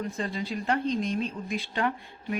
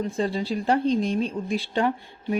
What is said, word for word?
सर्जनशीलता ही नेहमी उद्दिष्टा